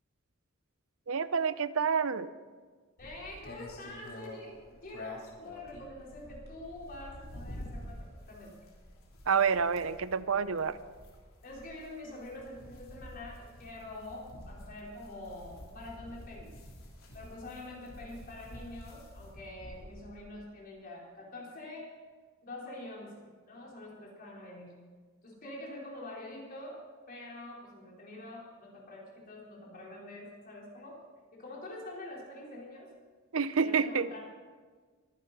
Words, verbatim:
Épale, ¿qué tal? ¿Tienes tu dedo graph por una aquí? recomendación que tú vas a poder hacer para tratar de dolor. A ver, a ver, ¿en qué te puedo ayudar? Es que vienen mis sobrinos el fin de semana y quiero hacer como maratón de pelis. Pero pues obviamente pelis para niños, aunque mis sobrinos tienen ya catorce, doce y once, ¿no? Son los tres que van a venir. Entonces tiene que ser como variadito, pero pues entretenido, no tan para chiquitos, no tan para grandes, ¿sabes cómo? Y como tú eres fan de las pelis de niños, quería preguntar.